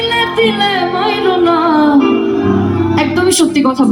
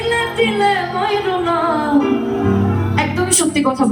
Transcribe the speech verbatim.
একদমই সত্যি কথা।